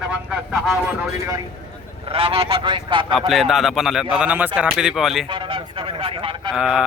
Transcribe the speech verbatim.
आपले दादा पण आले. दादा नमस्कार, हॅपी दीपावली.